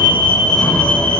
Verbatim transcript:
(no speech)